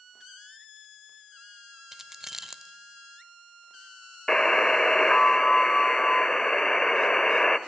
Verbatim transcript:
(no speech)